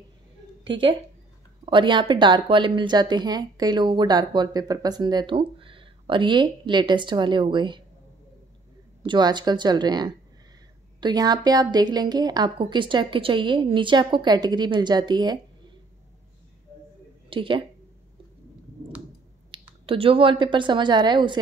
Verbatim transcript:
ठीक है। और यहाँ पे डार्क वाले मिल जाते हैं, कई लोगों को डार्क वॉलपेपर पसंद है तो। और ये लेटेस्ट वाले हो गए जो आजकल चल रहे हैं। तो यहाँ पे आप देख लेंगे आपको किस टाइप के चाहिए। नीचे आपको कैटेगरी मिल जाती है, ठीक है। तो जो वॉलपेपर समझ आ रहा है उसे